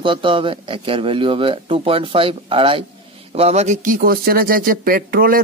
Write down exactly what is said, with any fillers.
কত হবে, একের ভ্যালু হবে টু পয়েন্ট ফাইভ আড়াই। এবার আমাকে কি কোশ্চেনে চাইছে, পেট্রোলের